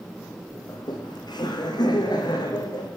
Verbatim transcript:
(no speech)